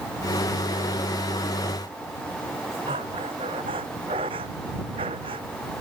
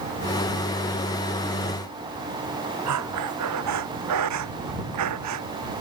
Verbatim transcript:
(no speech)